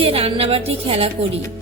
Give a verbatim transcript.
রান্নাবাটি খেলা করি।